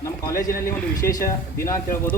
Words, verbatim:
ನಮ್ಮ ಕಾಲೇಜಿನಲ್ಲಿ ಒಂದು ವಿಶೇಷ ದಿನ ಅಂತ ಹೇಳ್ಬೋದು.